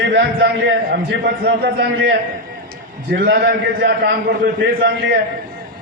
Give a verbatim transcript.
Bank चांगली आहे, आमची पतसंस्था चांगली आहे, जिल्हा बँकेत जे काम करतोय ते चांगली आहे.